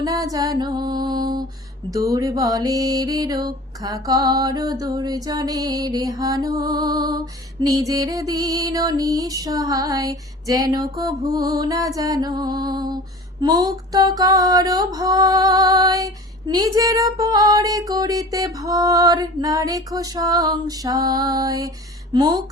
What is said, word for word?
না জানো। দুর্বলের রক্ষা করো দুর্জনের হানো, নিজের দীন নিঃসহায় যেন কভু না জানো। মুক্ত করো ভয় নিজের পরে করিতে ভর, না রেখো সংশয়। মুক্ত